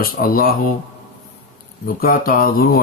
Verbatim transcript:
Allahu nuka ta'adhuru